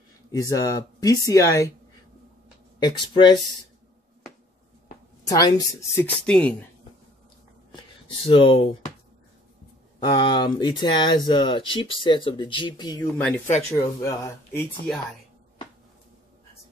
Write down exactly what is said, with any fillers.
is a P C I Express times sixteen. So um, it has a uh, chipset of the G P U manufacturer of uh, A T I.